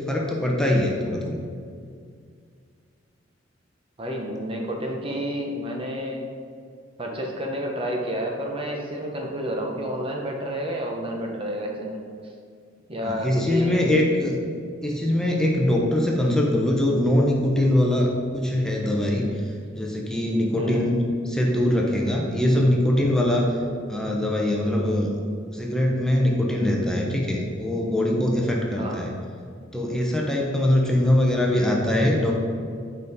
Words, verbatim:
फ़र्क तो पड़ता ही है थोड़ा-थोड़ा। भाई निकोटिन की मैंने परचेस करने का ट्राई किया है, पर मैं इस चीज में कंफ्यूज हो रहा हूँ कि ऑनलाइन बेटर रहेगा या ऑफलाइन बेटर रहेगा इस चीज में, हाँ, या इस चीज़ में क्योंकि एक इस चीज़ में एक डॉक्टर से कंसल्ट कर लो जो नो निकोटिन वाला कुछ है दवाई, जैसे कि हम्म। निकोटिन से दूर रखेगा। ये सब निकोटिन वाला अ, दवाई है, मतलब सिगरेट में निकोटिन रहता है, ठीक है, वो बॉडी को इफेक्ट करता हाँ। है। तो ऐसा टाइप का मतलब च्युइंगम वगैरह भी आता है।